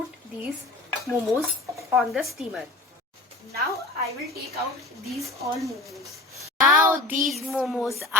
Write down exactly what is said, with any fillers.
put these momos on the steamer. Now I will take out these all momos. Now these momos